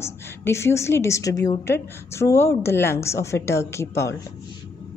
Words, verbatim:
diffusely distributed throughout the lungs of a turkey poult.